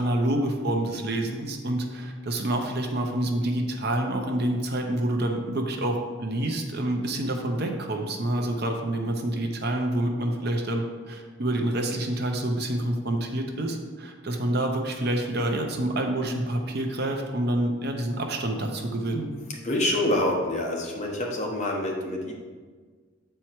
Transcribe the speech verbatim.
analoge Form des Lesens und dass du dann auch vielleicht mal von diesem Digitalen auch in den Zeiten, wo du dann wirklich auch liest, ähm, 'n bisschen davon wegkommst, ne? Also, grad von dem ganzen Digitalen, womit man vielleicht dann über den restlichen Tag so 'n bisschen konfrontiert ist, dass man da wirklich vielleicht wieder, ja, zum altmodischen Papier greift, um dann, ja, diesen Abstand da zu gewinnen. Würde ich schon behaupten, ja. Also, ich meine, ich habe es auch mal mit mit